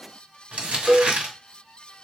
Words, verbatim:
(no speech)